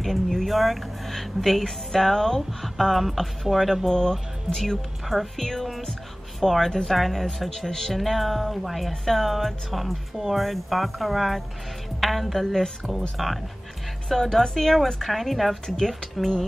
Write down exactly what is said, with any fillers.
in New York. They sell um, affordable dupe perfumes for designers such as Chanel, Y S L, Tom Ford, Baccarat, and the list goes on. So Dossier was kind enough to gift me